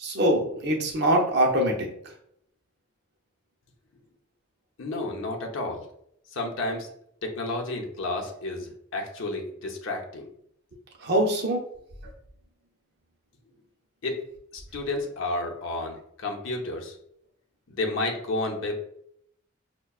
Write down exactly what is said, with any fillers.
So it's not automatic. No, not at all. Sometimes technology in class is actually distracting. How so? If students are on computers, they might go on web